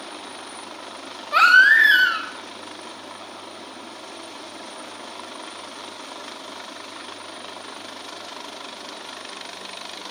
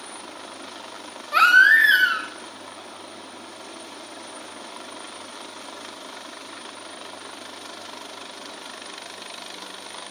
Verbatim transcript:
(no speech)